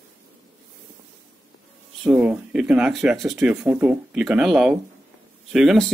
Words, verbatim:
So it can ask you access to your photo. Click on allow. So you're going to see